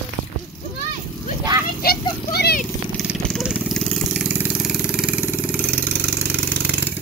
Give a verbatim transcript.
We gotta get the footage!